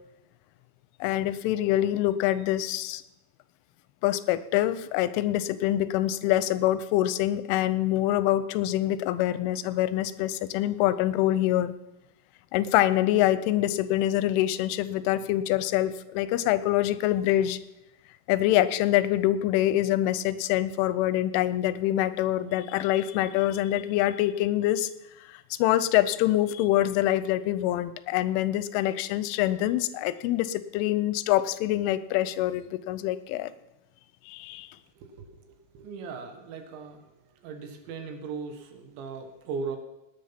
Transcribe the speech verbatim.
And if we really look at this perspective, I think discipline becomes less about forcing and more about choosing with awareness. Awareness plays such an important role here. And finally, I think discipline is a relationship with our future self, like a psychological bridge. Every action that we do today is a message sent forward in time that we matter, that our life matters, and that we are taking this small steps to move towards the life that we want. And when this connection strengthens, I think discipline stops feeling like pressure, it becomes like care. Yeah, like uh, a discipline improves the overall